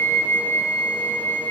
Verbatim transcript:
(no speech)